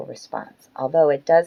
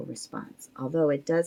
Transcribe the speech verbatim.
response. Although it does